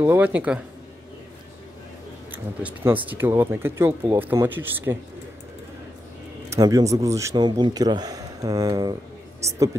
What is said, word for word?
киловаттника, то есть пятнадцатикиловаттный котел, полуавтоматический. Объем загрузочного бункера сто пятьдесят